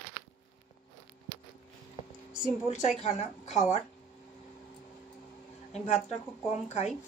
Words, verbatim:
Simple চাই খানা খাওয়ার। আমি ভাতটা খুব কম খাই।